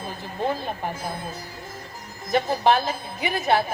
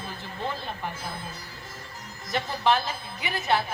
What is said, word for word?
जो बोल न पाता हो, जब वो बालक गिर जाता